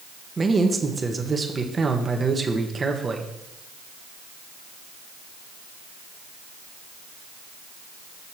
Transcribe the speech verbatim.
Many instances of this will be found by those who read carefully.